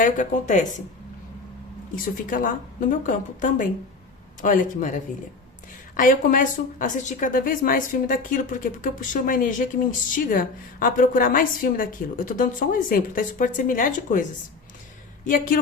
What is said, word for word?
Aí o que acontece? Isso fica lá no meu campo também. Olha que maravilha. Aí eu começo a assistir cada vez mais filme daquilo. Por quê? Porque eu puxei uma energia que me instiga a procurar mais filme daquilo. Eu tô dando só um exemplo, tá? Isso pode ser milhares de coisas. E aquilo